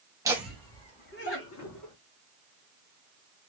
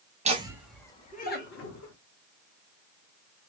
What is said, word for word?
(no speech)